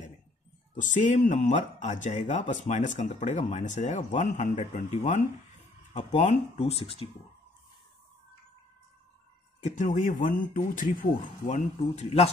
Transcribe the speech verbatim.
तो same number आ जाएगा, बस माइनस का अंतर पड़ेगा, माइनस आ जाएगा one hundred twenty one upon two sixty four. कितने हो गई? One two three four, one two three, last